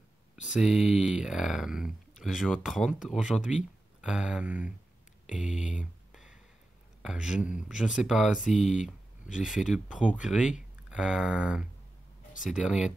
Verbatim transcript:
C'est euh, le jour trente aujourd'hui. Euh, et euh, je, je ne sais pas si j'ai fait du progrès euh, ces derniers